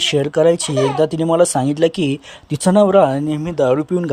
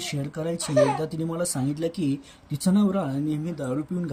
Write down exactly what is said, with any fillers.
Share करायची. एकदा तिने मला सांगितलं की तिचा नवरा नेहमी दारू पिऊन